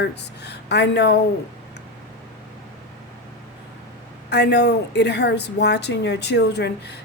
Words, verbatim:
hurts. I know I know it hurts watching your children